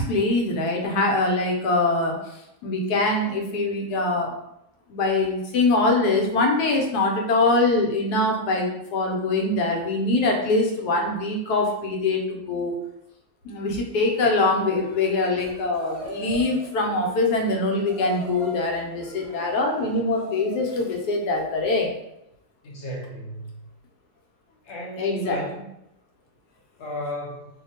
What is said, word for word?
plays, right? Ha- uh, like uh, we can, if we uh, by seeing all this, one day is not at all enough by for going there. We need at least one week of period to go. We should take a long way, way uh, like uh, leave from office, and then only we can go there and visit. There are many more places to visit there, correct? Exactly. And like Exactly. uh,